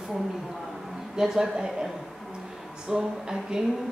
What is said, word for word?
for me. That's what I am. So I came